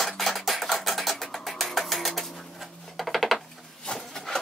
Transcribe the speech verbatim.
(no speech)